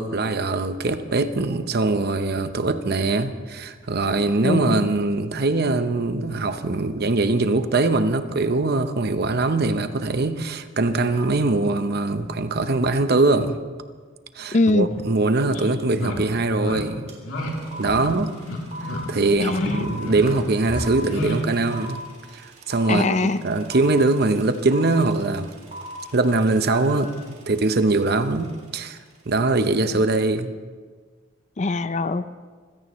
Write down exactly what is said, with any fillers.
like ở kết page xong rồi tô ích nè. Rồi nếu mà thấy học giảng dạy chương trình quốc tế mình nó kiểu không hiệu quả lắm thì bạn có thể canh canh mấy mùa mà khoảng cỡ tháng ba tháng tư. Ừ. Mùa, mùa đó là tụi nó chuẩn bị học kỳ hai rồi đó, thì học điểm học kỳ hai nó xử lý định điểm cả năm, xong rồi à. kiếm mấy đứa mà lớp chín á, hoặc là lớp năm lên sáu á, thì tuyển sinh nhiều lắm đó, là vậy gia sư đây. À rồi